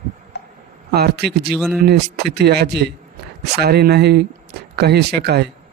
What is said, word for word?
આર્થિક જીવનની સ્થિતિ આજે સારી નહીં કહી શકાય.